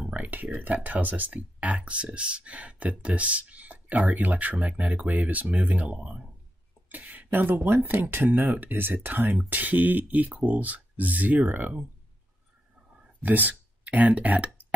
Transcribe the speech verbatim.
right here. That tells us the axis that this, our electromagnetic wave is moving along. Now, the one thing to note is at time t equals zero, this, and at